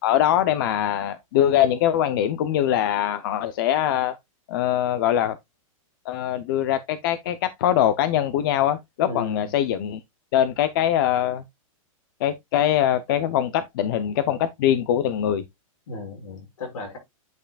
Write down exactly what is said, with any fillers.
ở đó để mà đưa ra những cái quan điểm, cũng như là họ sẽ ờ, gọi là ờ, đưa ra cái cái cái cách thói đồ cá nhân của nhau á, góp phần ờ, xây dựng trên cái cái ờ, cái cái ờ, cái cái phong cách định hình cái phong cách riêng của từng người. Ừ, ừ. Tức là